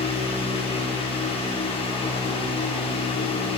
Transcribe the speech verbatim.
(no speech)